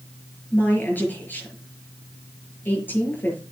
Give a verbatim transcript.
My education. eighteen fifty